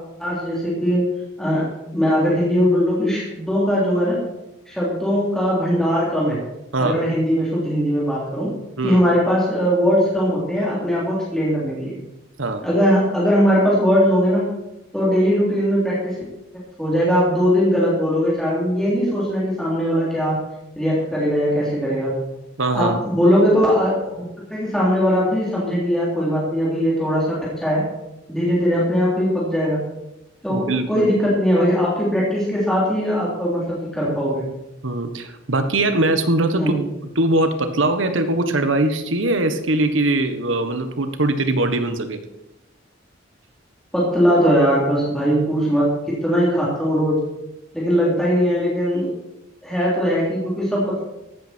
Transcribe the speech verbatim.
आज जैसे कि अ, मैं अगर हिंदी में बोल रहा हूँ कि शब्दों का जो है ना, शब्दों का भंडार कम है। अगर हाँ। मैं हिंदी में शुद्ध हिंदी में बात करूँ कि हम्म। हमारे पास वर्ड्स कम होते हैं अपने आप को एक्सप्लेन करने के लिए। हाँ। अगर अगर हमारे पास वर्ड्स होंगे ना, तो डेली रूटीन में प्रैक्टिस हो जाएगा। आप दो दिन गलत बोलोगे, चार दिन ये नहीं सोचना कि सामने वाला क्या रिएक्ट करेगा या कैसे करेगा। हाँ। आप हाँ। बोलोगे तो अ, हो सकता है कि सामने वाला भी समझे कि यार कोई बात नहीं, अभी ये थोड़ा सा कच्चा है, धीरे धीरे अपने आप ही पक जाएगा। तो कोई बिल्कुल। दिक्कत नहीं है भाई, आपकी प्रैक्टिस के साथ ही आप मतलब कि कर पाओगे। हम्म। बाकी यार मैं सुन रहा था तू हम्म। तू बहुत पतला हो गया, तेरे को कुछ एडवाइस चाहिए इसके लिए कि अ, मतलब थो, थोड़ी तेरी बॉडी बन सके। पतला तो यार बस भाई पूछ मत, कितना ही खाता हूँ रोज, लेकिन लगता ही नहीं है। लेकिन है तो है कि क्योंकि सब